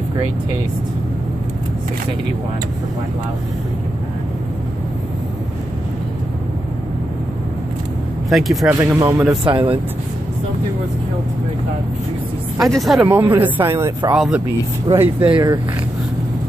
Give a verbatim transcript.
Great taste. six eighty-one for one lousy freaking pack. Thank you for having a moment of silence. Something was killed to make that juicy. I just had a moment of silence for all the beef right there.